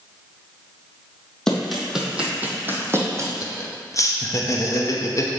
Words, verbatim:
(no speech)